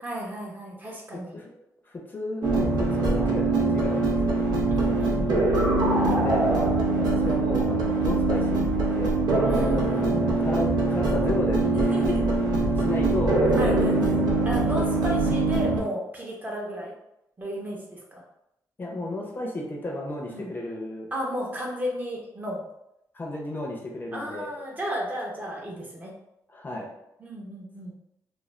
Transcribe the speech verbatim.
はいはいはい、確かに。普通の普通のイメージですか？いや、もうノースパイシーって言ったらノーにしてくれる。あ、もう完全にノー。完全にノーにしてくれるんで。ああ、じゃあじゃあじゃあいいですね。はい。うんうんうん。